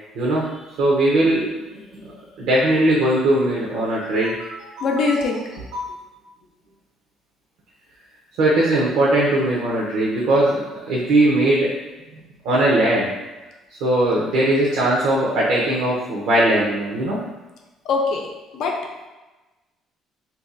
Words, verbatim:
you know. So we will definitely going to meet on a trip. What do you think? So it is important to make on a trip because if we meet on a land, so there is a chance of attacking of wild animal, you know. Okay, but